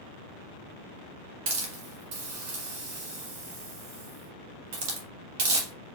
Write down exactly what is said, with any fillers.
(no speech)